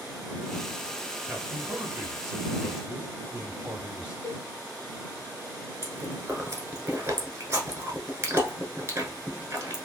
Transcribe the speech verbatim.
Captain Butterby, said the president when the party was through.